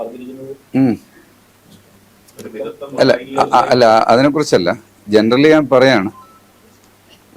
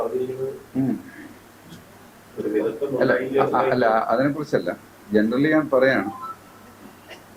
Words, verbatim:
അല്ല അല്ല അതിനെ കുറിച്ചല്ല, ജനറലി ഞാൻ പറയാണ്.